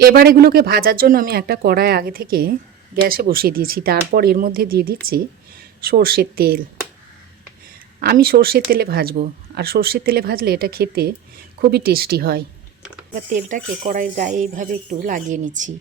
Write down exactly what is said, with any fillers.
এবার এগুলোকে ভাজার জন্য আমি একটা কড়াই আগে থেকে গ্যাসে বসিয়ে দিয়েছি। তারপর এর মধ্যে দিয়ে দিচ্ছি সর্ষের তেল। আমি সর্ষের তেলে ভাজবো, আর সর্ষের তেলে ভাজলে এটা খেতে খুবই টেস্টি হয়। এবার তেলটাকে কড়াইয়ের গায়ে এইভাবে একটু লাগিয়ে নিচ্ছি।